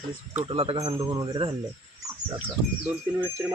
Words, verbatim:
Total आता गहाण धुवून वगैरे झालेलं आहे. आता दोन तीन वेळेस तरी